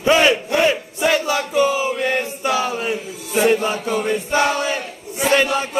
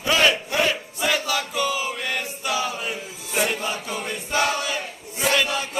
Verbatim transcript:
Hej, hej, Sedlákovi stále, Sedlákovi stále, Sedlákovi